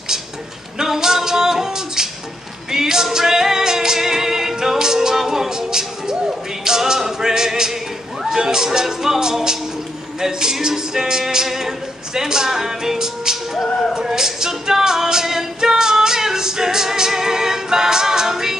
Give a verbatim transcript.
No, I won't be afraid. No, I won't be afraid. Just as long as you stand, stand by me. So darling, darling, stand by me.